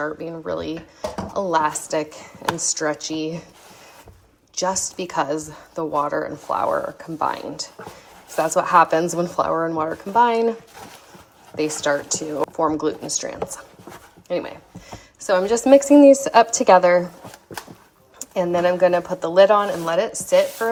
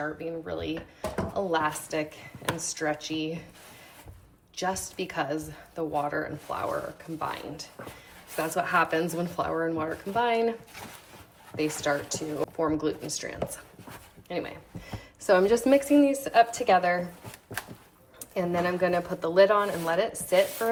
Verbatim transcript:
start being really elastic and stretchy just because the water and flour are combined. So that's what happens when flour and water combine. They start to form gluten strands. Anyway, so I'm just mixing these up together, and then I'm gonna put the lid on and let it sit for